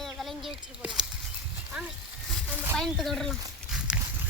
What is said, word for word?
அதெல்லாம் இங்கே வச்சுட்டு போகலாம். வாங்க நம்ம பயணத்தை தொடரலாம்.